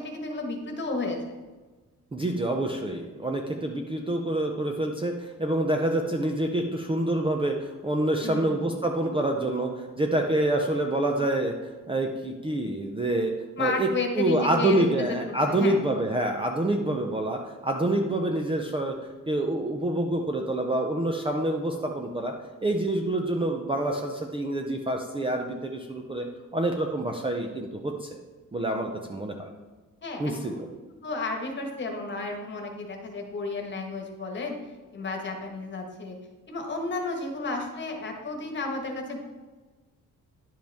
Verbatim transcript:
কিন্তু এগুলো বিকৃতও হয়ে যায়। জি জি অবশ্যই, অনেক ক্ষেত্রে বিকৃতও করে করে ফেলছে এবং দেখা যাচ্ছে নিজেকে একটু সুন্দরভাবে অন্যের সামনে উপস্থাপন করার জন্য, যেটাকে আসলে বলা যায় আহ, কি কি যে আহ, স্মার্ট ওয়েতে একটু নিজেকে আধুনিক আহ, প্রেজেন্ট করা। হ্যাঁ, আধুনিকভাবে, হ্যাঁ আধুনিকভাবে বলা, আধুনিকভাবে নিজের স- কে উ- উপভোগ্য করে তোলা বা অন্যের সামনে উপস্থাপন করা, এই জিনিসগুলোর জন্য বাংলার সাথে সাথে ইংরেজি, ফার্সি, আরবি থেকে শুরু করে অনেক রকম ভাষাই কিন্তু হচ্ছে বলে আমার কাছে মনে হয়। হ্যাঁ, এখন নিশ্চিত। শুধু আরবি ফার্সি এমন না, এরকম অনেকেই দেখা যায় কোরিয়ান ল্যাঙ্গুয়েজ বলেন কিংবা জাপানিজ আছে কিংবা অন্যান্য যেগুলো আসলে এতদিন আমাদের কাছে